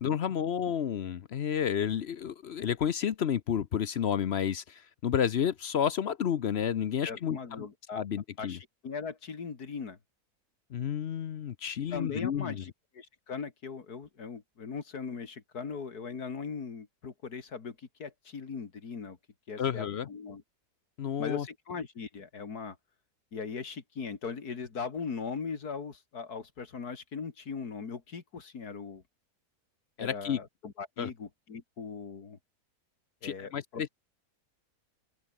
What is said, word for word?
Don Ramon, é, ele ele é conhecido também por por esse nome, mas no Brasil é só Seu Madruga, né, ninguém acha Era que Seu muito sabe Madruga. A sabe a a daqui. Chiquinha era Tilindrina. Hum, Também é uma Tilindrina. gíria mexicana que eu eu eu eu não sendo mexicano, eu eu ainda não en procurei saber o que que é Tilindrina, o que que é se é Aham. mas eu sei que é Nossa. uma gíria, é uma e aí é Chiquinha, então ele eles davam nomes aos a aos personagens que não tinham nome. O Kiko sim, era o Era era Kiko. o Hã. Barriga, o Kiko, Ti eh, mais o pro pre